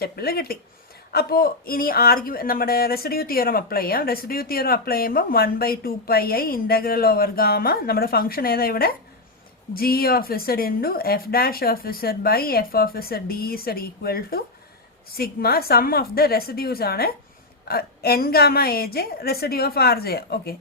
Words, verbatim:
സ്റ്റെപ്പിൽ കിട്ടി. അപ്പോൾ ഇനി ആർഗ്യു നമ്മുടെ റെസിഡ്യൂ തിയറം അപ്ലൈ ചെയ്യാം. റെസിഡ്യൂ തിയറം അപ്ലൈ ചെയ്യുമ്പോൾ one by two pi I integral over gamma, നമ്മുടെ ഫംഗ്ഷൻ ഏതാ ഇവിടെ, G of Z into F dash of Z by F of Z D Z equal to sigma some of the residues ആണ് N gamma A J residue of R J. Okay,